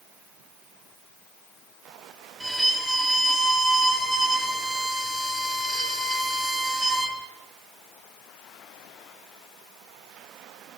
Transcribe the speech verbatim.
(no speech)